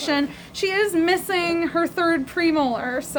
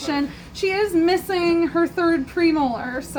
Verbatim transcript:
She is missing her third premolar, so